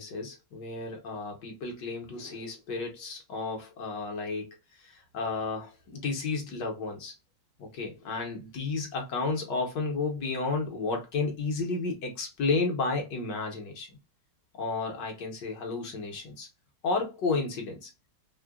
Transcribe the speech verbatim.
places where uh, people claim to see spirits of uh, like uh, deceased loved ones. Okay, and these accounts often go beyond what can easily be explained by imagination, or I can say hallucinations, or coincidence.